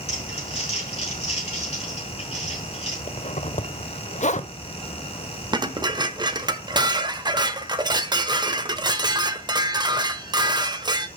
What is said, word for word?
(no speech)